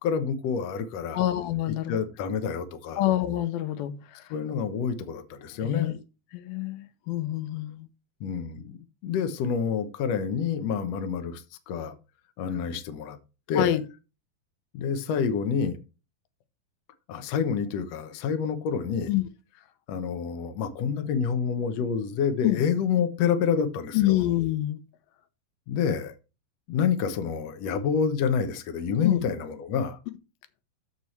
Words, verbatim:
から向こうはあるから、ああ、行っちゃなるほど。ダメだよとか、ああ、なるほど。そういうのが多いとこだったんですよね。へえ、へえ。うんうんうんうん。うん。で、その彼に、まあ、丸々ふつか案内してもらって、はい。で、最後にあ、最後にというか、最後の頃に、うん。あの、ま、こんだけ日本語も上手で、で、うん。英語もペラペラだったんでうすよ。ーん。で、何かその野望じゃないですけど、夢うん。みたいなものが